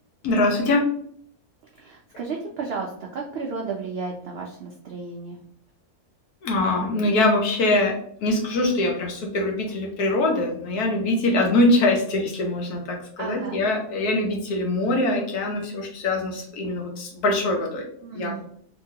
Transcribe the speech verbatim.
Здравствуйте. Скажите, пожалуйста, как природа влияет на ваше настроение? А, ну, я вообще не скажу, что я прям супер любитель природы, но я любитель одной части, если можно так сказать. Ага. Я я любитель моря, океана, всего, что связано с именно вот с большой водой. Я Мгм.